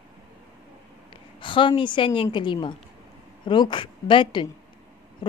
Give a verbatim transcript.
Khamisan yang kelima, rukbatun.